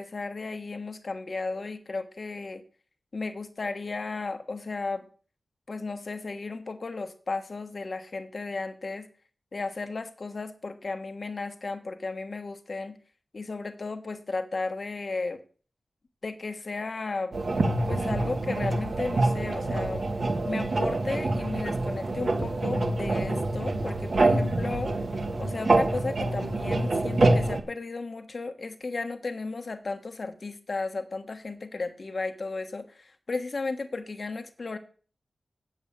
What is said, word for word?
A pesar de ahí hemos cambiado y creo que me gustaría, o sea, pues no sé, seguir un poco los pasos de la gente de antes, de hacer las cosas porque a mí me nazcan, porque a mí me gusten y sobre todo pues tratar de, de que sea pues algo que realmente, no sé, o sea, me aporte y me desconecte un poco de esto, porque por ejemplo, o sea, otra cosa que también siento que se ha perdido mucho es que ya no tenemos a tantos artistas, a tanta gente creativa y todo eso, precisamente porque ya no explora